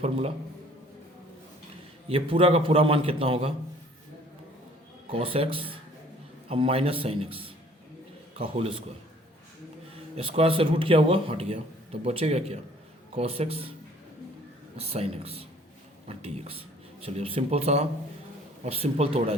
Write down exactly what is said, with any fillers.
Formula, ये पूरा का पूरा मान कितना होगा कॉस एक्स अब माइनस साइन एक्स का होल स्क्वायर, स्क्वायर से रूट क्या हुआ हट गया तो बचेगा क्या कॉस एक्स साइन एक्स और टी एक्स। चलिए अब सिंपल सा अब सिंपल तोड़ा